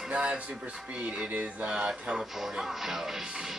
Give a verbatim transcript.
Not have super speed, it is uh, teleporting powers.